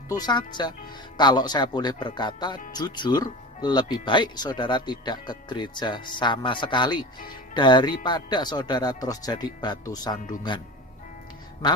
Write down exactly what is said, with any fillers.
Tentu saja, kalau saya boleh berkata jujur, lebih baik saudara tidak ke gereja sama sekali daripada saudara terus jadi batu sandungan.